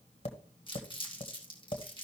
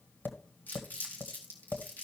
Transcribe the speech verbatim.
(no speech)